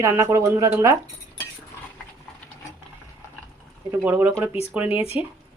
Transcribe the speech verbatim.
রান্না করো বন্ধুরা তোমরা। একটু বড় বড় করে পিস করে নিয়েছি।